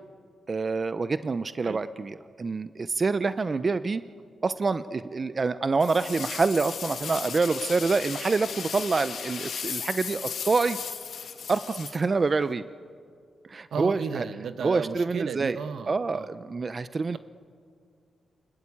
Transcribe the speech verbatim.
آآ واجهتنا المشكلة بقى الكبيرة، إن السعر اللي إحنا بنبيع بيه أصلًا ال ال يعني أنا لو أنا رايح لمحل أصلًا عشان أبيع له بالسعر ده، المحل نفسه بيطلّع ال ال الس الحاجة دي قطّاعي أرخص من السعر اللي أنا بابيع له بيه، هو آه، ي إيه ه ده! ده هو ده هيشتري منّي مشكلة دي إزاي؟ آه، آه، آه. م هيشتري منّي